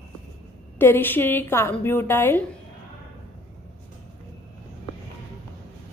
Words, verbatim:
tertiary butyl